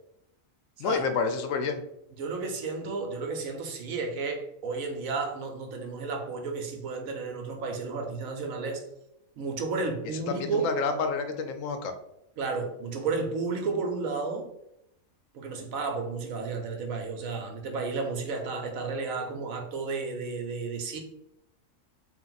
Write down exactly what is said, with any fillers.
No, y me ¿Sabes? parece súper bien. Yo lo que siento, yo lo que siento sí es que hoy en día no, no tenemos el apoyo que sí pueden tener en otros países los artistas nacionales, mucho por el Esa también es una público, gran barrera que tenemos acá. claro, mucho por el público por un lado, porque no se paga por música básicamente en este país. O sea, en este país la música está, está relegada como acto de, de, de, de sí.